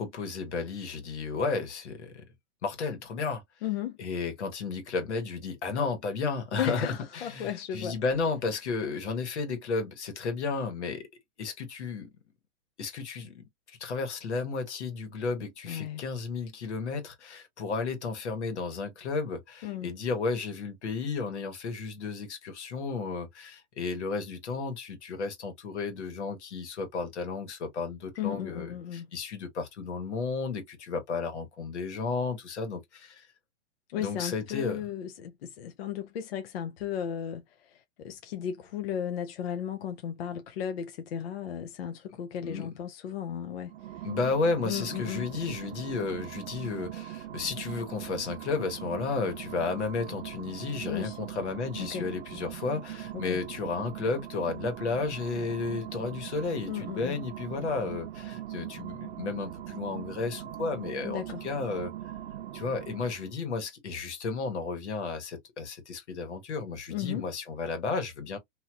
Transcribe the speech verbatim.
proposé Bali, j'ai dit: «Ouais, c'est mortel, trop bien» Mmh mh. et quand il me dit Club Med, je lui dis: «Ah non, pas bien!» Ouais, je Je lui vois. dis: «Bah non, parce que j'en ai fait des clubs, c'est très bien, mais est-ce que tu est-ce que tu tu traverses la moitié du globe et que tu fais Ouais. quinze mille kilomètres pour aller t'enfermer dans un club et Mmh. dire: "Ouais, j'ai vu le pays" en ayant fait juste deux excursions, heu et le reste du temps, tu tu restes entouré de gens qui soit parlent ta langue, soit parlent d'autres Mmh langues, mh, mmh heu, mh, mmh. issues de partout dans le monde et que tu vas pas à la rencontre des gens", tout ça donc Oui, c'est donc un ça a été, heu peu c'est c'est pardon de te couper, c'est vrai que c'est un peu, heu heu, ce qui découle, heu, naturellement quand on parle club et cetera, heu, c'est un truc auquel les gens Mmh. pensent souvent, hein, ouais. Bah, ouais, moi, Mmh, c'est ce que mmh je lui ai mh. dit. Je lui ai dit, heu je lui ai dit, heu: «Si tu veux qu'on fasse un club, à ce moment-là, heu, tu vas à Hammamet en Tunisie, j'ai rien Oui. contre Hammamet, j'y suis OK. allé plusieurs fois, OK. mais tu auras un club, tu auras de la plage et tu auras du soleil et Mmh, tu te mmh mh. baignes et puis voilà, heu, te tu même un peu plus loin en Grèce ou quoi, mais heu, en tout D'accord. cas, heu» tu vois? Et moi, je lui ai dit: «Moi, ce qui» et justement, on en revient à cet à cet esprit d'aventure. Moi, je lui ai Mmh dit: mh. «Moi, si on va là-bas, je veux bien»